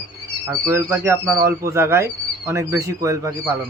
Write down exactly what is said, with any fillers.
আর কোয়েল পাখি আপনার অল্প জায়গায় অনেক বেশি কোয়েল পাখি পালন